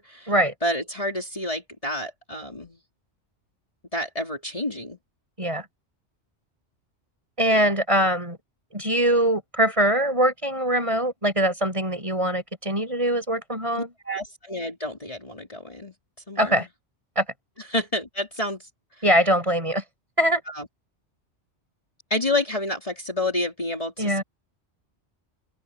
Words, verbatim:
Right. But it's hard to see, like, that, um that ever changing. Yeah. And, um, do you prefer working remote? Like, is that something that you wanna continue to do is work from home? Yes, I mean, I don't think I'd wanna go in Okay. somewhere. Okay. That sounds Yeah, I don't blame you. um I do like having that flexibility of being able to s Yeah.